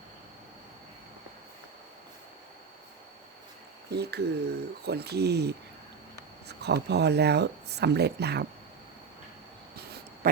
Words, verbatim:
นี่คือคนที่ขอพรแล้วสำเร็จนะครับ